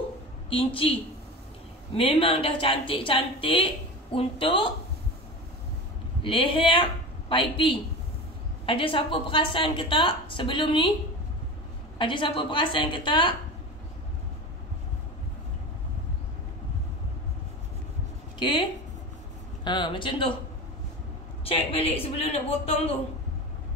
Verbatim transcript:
inci. Memang dah cantik-cantik untuk leher piping. Ada siapa perasan ke tak sebelum ni? Ada siapa perasan ke tak? Okay. Ha, macam tu. Check balik sebelum nak potong tu.